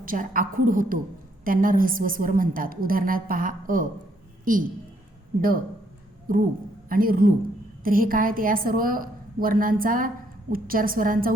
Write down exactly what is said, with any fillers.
उच्चार आखूड होतो त्यांना ऱ्हस्व स्वर म्हणतात. उदाहरणार्थ पहा, अ, ई, ड, रू आणि ऋ. तर हे काय, ते या सर्व वर्णांचा उच्चार स्वरांचा